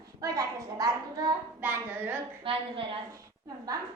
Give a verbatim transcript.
Bu arada arkadaşlar ben Dudu, ben Doruk, ben de Berat. Ben